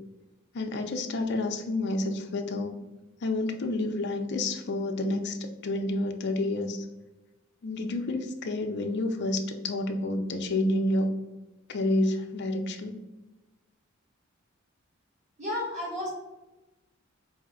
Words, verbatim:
And I just started asking myself whether I wanted to live like this for the next twenty or thirty years. Did you feel scared when you first thought about the changing your career direction?